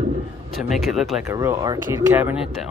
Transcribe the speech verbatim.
to make it look like a real arcade cabinet that